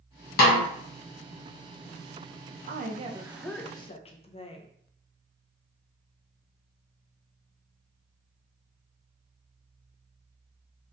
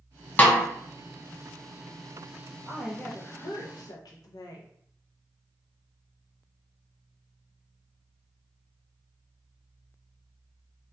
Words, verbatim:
I never heard of such a thing.